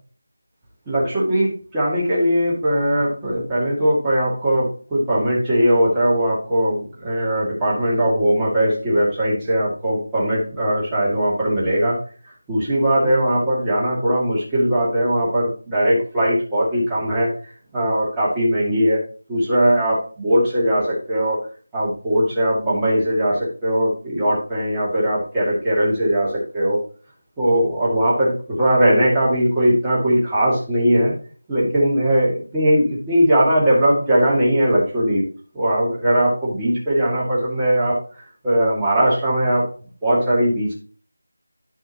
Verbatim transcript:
लक्षद्वीप जाने के लिए प प पहले तो प आपको कोई परमिट चाहिए होता है, वो आपको अ, डिपार्टमेंट ऑफ होम अफेयर्स की वेबसाइट से आपको परमिट अ, शायद वहाँ पर मिलेगा। दूसरी बात है वहाँ पर जाना थोड़ा मुश्किल बात है, वहाँ पर डायरेक्ट फ़्लाइट्स बहुत ही कम है अ, और काफ़ी महँगी है। दूसरा है आप बोट से जा सकते हो, आप बोट से आप बम्बई से जा सकते हो यॉट में या फिर आप केर केरल से जा सकते हो। तो और वहाँ पर थोड़ा रहने का भी कोई इतना कोई ख़ास नहीं है, लेकिन अ, इतनी इतनी ज़्यादा डेवलप्ड जगह नहीं है लक्षद्वीप। तो आप अगर आपको बीच पे जाना पसंद है, आप अ, महाराष्ट्र में आप बहुत सारी बीच